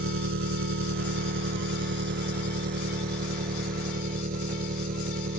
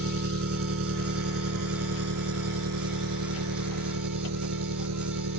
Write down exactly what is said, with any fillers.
(no speech)